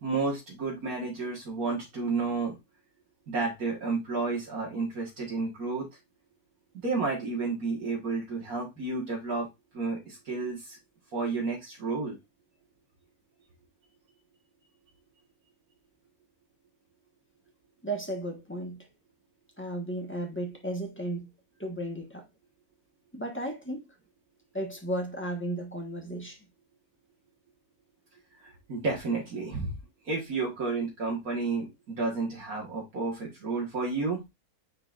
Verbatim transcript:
Most good managers want to know that their employees are interested in growth. They might even be able to help you develop uh, skills for your next role. That's a good point. I've been a bit hesitant to bring it up, but I think it's worth having the conversation. Definitely. If your current company doesn't have a perfect role for you,